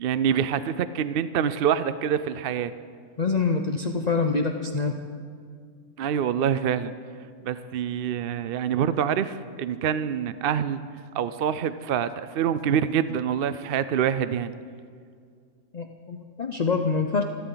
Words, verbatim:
يعني بيحسسك ان انت مش لوحدك كده في الحياة. لازم تمسكه فعلا بايدك واسنان. ايوه والله فعلا. بس يعني برضو عارف، ان كان اهل او صاحب فتأثيرهم كبير جدا والله في حياة الواحد يعني. ما ينفعش برضه، ما ينفعش